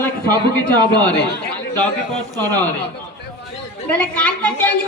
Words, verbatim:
ସବୁ କିଛି ହବ ରେ ଜଗି ପୋଷ୍ଟ କର ରେ ବେଲେ କାଲ ତ ଚେଞ୍ଜ